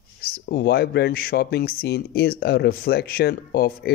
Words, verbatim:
vibrant shopping scene is a reflection of